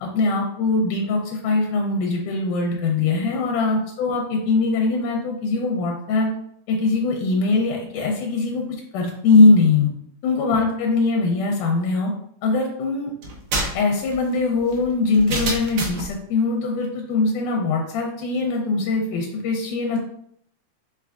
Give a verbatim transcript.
अपने आप को डिटॉक्सिफ़ाई फ्रॉम डिजिटल वर्ल्ड कर दिया है और आज तो आप यकीन नहीं करेंगे मैं तो किसी को व्हाट्सएप या किसी को ईमेल या कि ऐसे किसी को कुछ करती ही नहीं हूँ। तुमको बात करनी है भैया सामने आओ। अगर तुम ऐसे बंदे हो जिनके बगैर मैं जी सकती हूँ तो फिर तो तुमसे ना व्हाट्सएप चाहिए, ना तुमसे फ़ेस टू फ़ेस चाहिए, ना